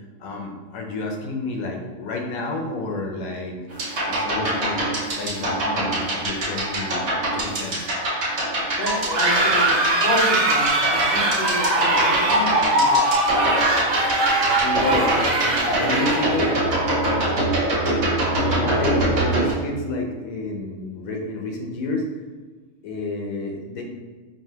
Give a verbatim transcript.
Um, are you asking me like right now or like historically, like back in the twenty twenty tens? Well, actually, both. Uh, actually, I think uh, like basically nowadays, those kids like in re- in recent years, uh,